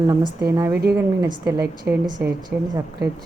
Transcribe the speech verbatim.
నమస్తే. నా వీడియో కానీ మీకు నచ్చితే లైక్ చేయండి, షేర్ చేయండి, సబ్స్క్రైబ్ చేయండి.